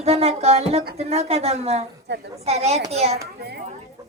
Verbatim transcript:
ఇదిగో నా కాళ్ళు నొక్కుతున్నావు కదమ్మా. సరే అత్తయ్య.